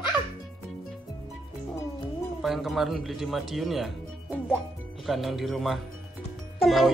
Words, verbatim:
Apa yang kemarin beli di Madiun ya? Enggak. Bukan yang di rumah.